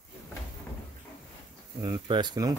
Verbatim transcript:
Parece que não